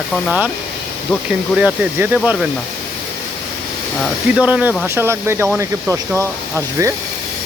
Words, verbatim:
এখন আর দক্ষিণ কোরিয়াতে যেতে পারবেন না। কী ধরনের ভাষা লাগবে এটা অনেকে প্রশ্ন আসবে।